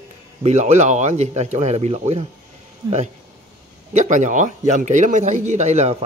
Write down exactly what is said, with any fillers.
bị lỗi lò anh gì đây, chỗ này là bị lỗi thôi. Đây rất là nhỏ, dòm kỹ lắm mới thấy. Dưới đây là